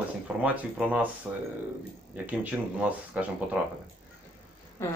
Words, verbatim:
Інформацію про нас, яким чином до нас, скажімо, потрапити.